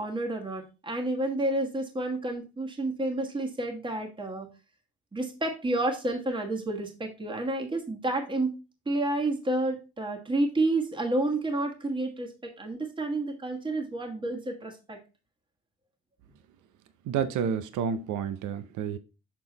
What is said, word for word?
honored or not. And even there is this one Confucian famously said that uh, respect yourself and others will respect you. And I guess that implies that uh, treaties alone cannot create respect. Understanding the culture is what builds that respect. That's a strong point. Uh, the